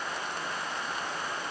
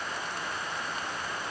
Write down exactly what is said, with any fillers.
(no speech)